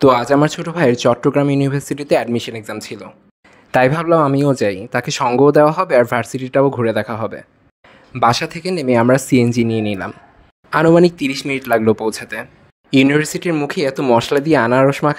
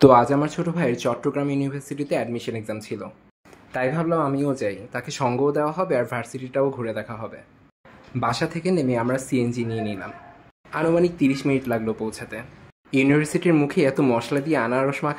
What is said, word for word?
তো আজ আমার ছোটো ভাইয়ের চট্টগ্রাম ইউনিভার্সিটিতে অ্যাডমিশন এক্সাম ছিল, তাই ভাবলাম আমিও যাই, তাকে সঙ্গও দেওয়া হবে আর ভার্সিটিটাও ঘুরে দেখা হবে। বাসা থেকে নেমে আমরা সিএনজি নিয়ে নিলাম। আনুমানিক তিরিশ মিনিট লাগলো পৌঁছাতে। ইউনিভার্সিটির মুখে এত মশলা দিয়ে আনারস মাখা